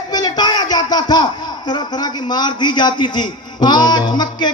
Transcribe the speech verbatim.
पे लटाया जाता था, तरह तरह की मार दी जाती थी। आज मक्के